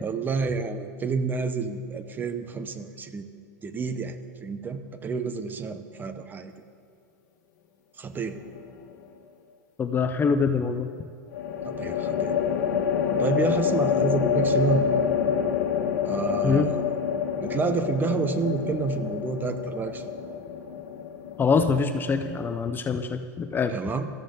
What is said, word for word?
والله يا فيلم نازل ألفين وخمسة وعشرين، جديد يعني، فهمت؟ تقريبا نزل الشهر اللي فات او حاجه كده. خطير. طب ده حلو جدا والله. خطير خطير. طيب يا اخي اسمع، عايز اقول لك شنو. مم. آه نتلاقى في القهوه شنو، نتكلم في الموضوع ده اكتر رايك شنو؟ خلاص مفيش مشاكل، انا ما عنديش اي مشاكل، نتقابل. تمام.